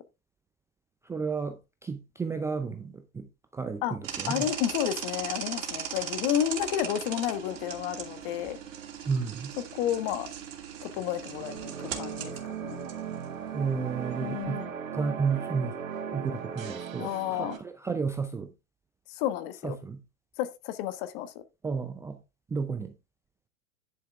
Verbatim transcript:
それは効き目があるから行くんあ、ですよね。あり、そうですね、ありますね。やっぱり自分だけでどうしようもない部分っていうのがあるので、うん。そこをまあ、整えてもらいに行く感じですかね。えー、一回もその受けたことないですけど、はああ、針を刺す、そうなんです刺よ。す刺し、刺します、刺します。ああ、どこに